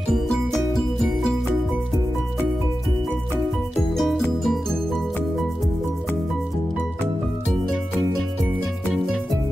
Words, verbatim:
(no speech)